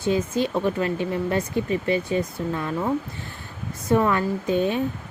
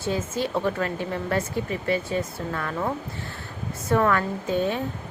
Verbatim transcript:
చేసి ఒక ట్వంటీ మెంబర్స్కి ప్రిపేర్ చేస్తున్నాను. సో అంతే.